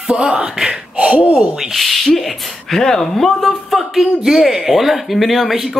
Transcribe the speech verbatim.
Fuck. Holy shit. Hell motherfucking yeah. Hola, bienvenido a México.